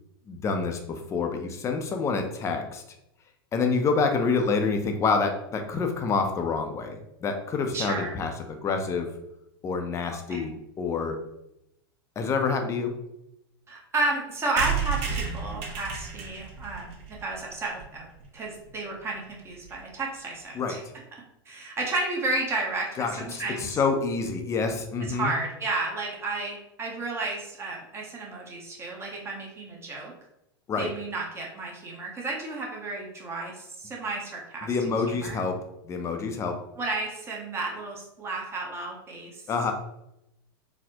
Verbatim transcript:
done this before, but you send someone a text and then you go back and read it later and you think, wow, that, that could have come off the wrong way. That could have sounded sure. passive aggressive or nasty, or has it ever happened to you? Um, so I've had people ask me um, if I was upset with them because they were kind of confused by a text I sent. Right. I try to be very direct, but Gosh, it's, it's sometimes so easy. Yes. it's hmm hard. Yeah, like I I realized um, I send emojis too. Like if I'm making a joke, they Right. may not get my humor because I do have a very dry, The semi-sarcastic emojis humor. help. The emojis help. When I send that little s- laugh out loud face, Uh-huh.